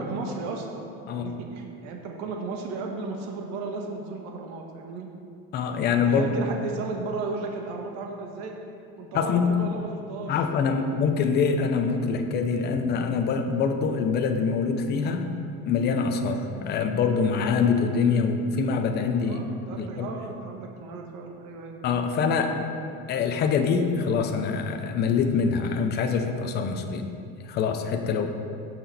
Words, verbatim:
مصري اصلا. اه يعني انت كونك مصري قبل ما تسافر بره لازم تزور الاهرامات، فاهمني؟ اه يعني تخيل كده برضه حد يسالك بره يقول لك الاهرامات عامله ازاي وانت عارف عمرك رحتها ولا ممكن، ما زرتهاش. عارف انا ممكن ليه انا ممكن الحكايه دي، لان انا بر- برضو البلد المولود فيها مليانه اثار، آه، برضو معابد ودنيا، وفي معبد عندي اه انت عندك، بالحب. اه انت عندك معاهد فعلا، ايوه ايوه. اه فانا آه، الحاجه دي خلاص انا مليت منها، انا مش عايز اشوف اثار مصريه خلاص، حتى لو